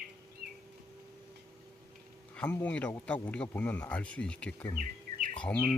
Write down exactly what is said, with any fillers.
한봉이라고 딱 우리가 보면 알 수 있게끔 검은